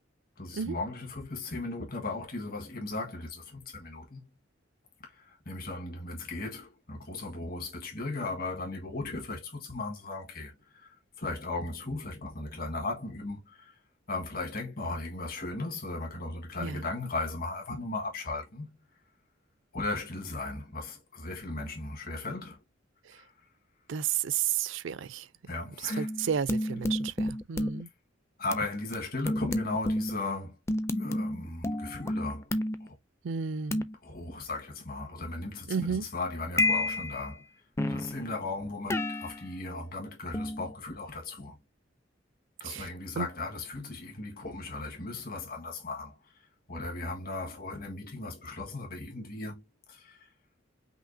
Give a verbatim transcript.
Das ist Mhm. morgendliche fünf bis zehn Minuten, aber auch diese, was ich eben sagte, diese fünfzehn Minuten. Nämlich dann, wenn es geht, ein großer Büro ist, wird schwieriger, aber dann die Bürotür vielleicht zuzumachen, zu sagen, okay, vielleicht Augen zu, vielleicht macht man eine kleine Atemübung, ähm, vielleicht denkt man auch an irgendwas Schönes, oder man kann auch so eine kleine Ja. Gedankenreise machen, einfach nur mal abschalten oder still sein, was sehr vielen Menschen schwerfällt. Das ist schwierig. Ja, Ja. das fällt sehr, sehr vielen Menschen schwer. Mhm. Aber in dieser Stille kommen genau diese ähm, Gefühle Mhm. hoch, sag ich jetzt mal. Oder man nimmt sie Mhm. zumindest wahr, die waren ja vorher auch schon da. Das ist eben der Raum, wo man auf die, und damit gehört das Bauchgefühl auch dazu. Dass man irgendwie Und sagt, ja, das fühlt sich irgendwie komisch an, oder ich müsste was anders machen. Oder wir haben da vorhin im Meeting was beschlossen, aber irgendwie